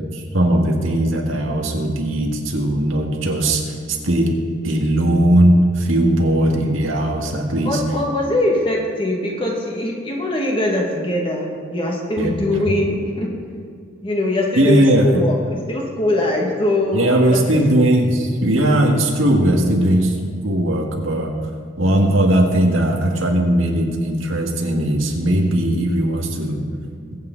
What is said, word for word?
Some of the things that I also did to not just stay alone, feel bored in the house at But least. but was it effective? Because e- even though you guys are together, you are still Yeah, doing, you know, you're still doing yeah, schoolwork. It's still school life. So yeah. We're still doing. Yeah, it's true. We're still doing schoolwork, but one other thing that actually made it interesting is maybe if he wants to